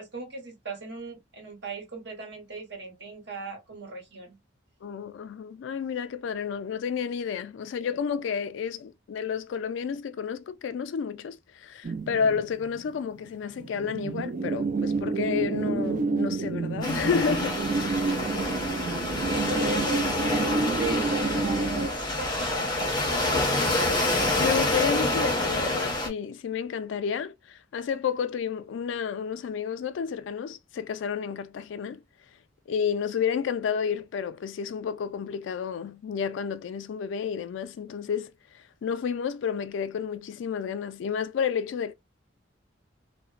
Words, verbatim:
Es como que si estás en un, en un país completamente diferente en cada como región. Oh, ajá. Ay, mira qué padre, no, no tenía ni idea. O sea, yo como que es de los colombianos que conozco, que no son muchos, pero de los que conozco como que se me hace que hablan igual, pero pues porque no, no sé, ¿verdad? Este, me gustaría mucho viajar, la verdad, sí, sí me encantaría. Hace poco tuvimos una, unos amigos no tan cercanos, se casaron en Cartagena. Y nos hubiera encantado ir, pero pues sí es un poco complicado ya cuando tienes un bebé y demás. Entonces no fuimos, pero me quedé con muchísimas ganas. Y más por el hecho de